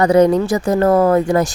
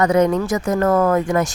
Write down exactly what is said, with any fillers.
ಆದರೆ ನಿಮ್ಮ ಜೊತೆನೂ ಇದನ್ನು